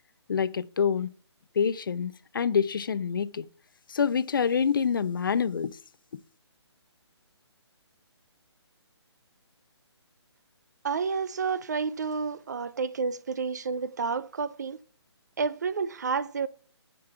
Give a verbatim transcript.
like a tone, patience, and decision making, so which aren't in the manuals. I also try to uh, take inspiration without copying. Everyone has their